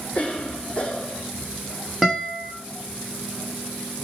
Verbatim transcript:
(no speech)